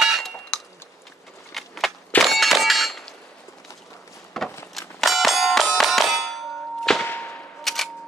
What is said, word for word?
(no speech)